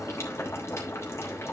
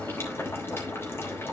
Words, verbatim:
(no speech)